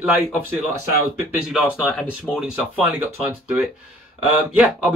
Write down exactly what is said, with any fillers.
late, obviously, like I say, I was a bit busy last night and this morning, so I finally got time to do it. Um, yeah, I'll be